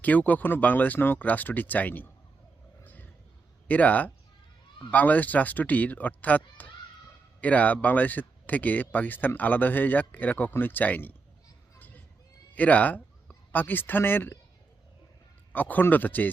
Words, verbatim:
কেউ কখনো বাংলাদেশ নামক রাষ্ট্রটি চায়নি। এরা বাংলাদেশ রাষ্ট্রটির অর্থাৎ এরা বাংলাদেশের থেকে পাকিস্তান আলাদা হয়ে যাক এরা কখনোই চায়নি। এরা পাকিস্তানের অখণ্ডতা চেয়েছে।